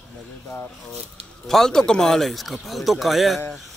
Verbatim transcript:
मज़ेदार और फल तो कमाल है इसका, फल तो खाया है।